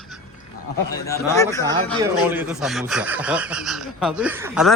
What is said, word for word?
നാളെ കാർത്തിക റോൾ ചെയ്ത സമൂസ അത്